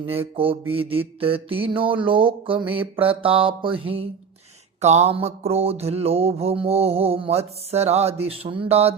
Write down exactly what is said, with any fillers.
को विदित तीनों लोक में प्रताप ही, काम क्रोध लोभ मोह मत्सरादि सुंडादि